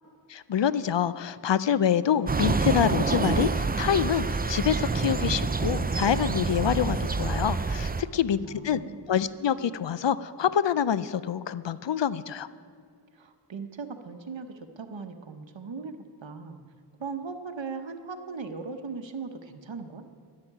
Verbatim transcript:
물론이죠. 바질 외에도 민트나 로즈마리, 타임은 집에서 키우기 쉽고 다양한 요리에 활용하기 좋아요. 특히 민트는 번식력이 좋아서 화분 하나만 있어도 금방 풍성해져요. 민트가 번식력이 좋다고 하니까 엄청 흥미롭다. 그럼 허브를 한 화분에 여러 종류 심어도 괜찮은 거야?